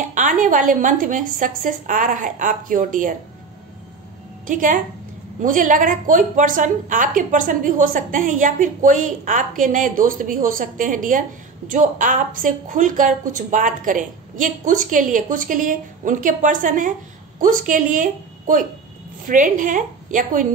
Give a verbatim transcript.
आने वाले मंथ में सक्सेस आ रहा है आपकी ओर डियर, ठीक है। मुझे लग रहा है कोई पर्सन आपके पर्सन भी हो सकते हैं या फिर कोई आपके नए दोस्त भी हो सकते हैं डियर, जो आपसे खुलकर कुछ बात करें। ये कुछ के लिए कुछ के लिए उनके पर्सन है, कुछ के लिए कोई फ्रेंड है या कोई